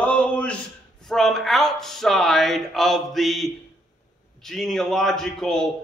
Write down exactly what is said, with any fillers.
those from outside of the genealogical